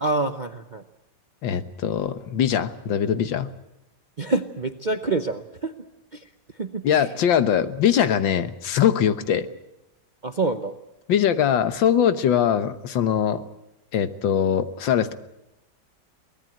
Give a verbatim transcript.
ああ、はいはいはい。えっと、ビジャダビド・ビジャ。めっちゃくれじゃん。いや、違うんだ。ビジャがね、すごく良くて。あ、そうなんだ。ビジャが、総合値は、その、えっと、それ、